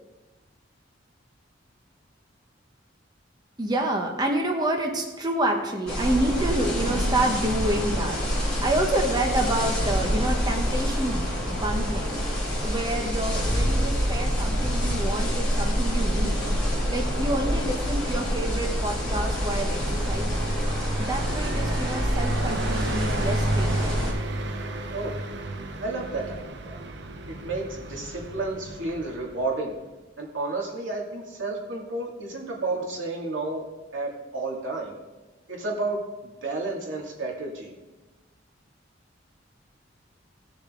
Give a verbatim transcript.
Yeah, and you know what? It's true actually. I need to, you know, start doing that. I also read about, uh, you know, temptation bundling, where you're when you pair something you want with something you need. Like you only listen to your favorite podcast while exercising. That way, just you know, self-confusion is less painful. Oh, I love that idea. It makes disciplines feel rewarding. And honestly, I think self control isn't about saying no at all time. It's about balance and strategy.